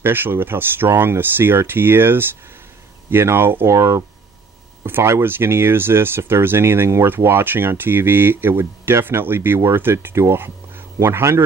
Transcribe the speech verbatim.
especially with how strong the C R T is, you know, or if I was going to use this, if there was anything worth watching on T V, it would definitely be worth it to do a one hundred